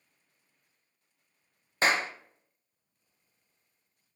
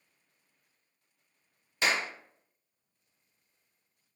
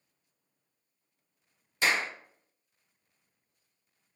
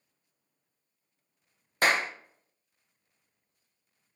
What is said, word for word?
(no speech)